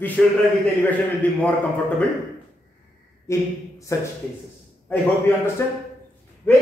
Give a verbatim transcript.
fish filter with elevation will be more comfortable in such cases. I hope you understand.